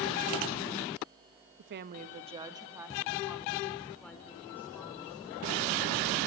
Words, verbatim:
The family of the judge who passed the prosecution was likely to be small in number.